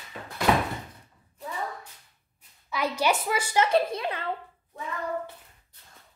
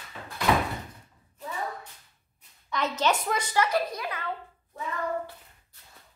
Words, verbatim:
Well, I guess we're stuck in here now. Well.